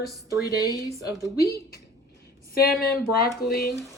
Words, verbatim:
First three days of the week. Salmon, broccoli,